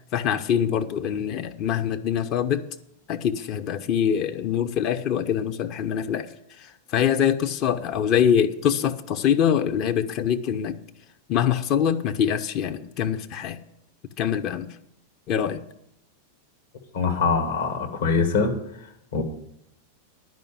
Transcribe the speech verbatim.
فاحنا عارفين برضو ان مهما الدنيا صعبت اكيد في هيبقى في نور في الاخر، واكيد هنوصل لحلمنا في الاخر. فهي زي قصة او زي قصة في قصيدة اللي هي بتخليك انك مهما حصل لك ما تيأسش، يعني تكمل في الحياة وتكمل بأمل. ايه رأيك؟ بصراحة كويسة.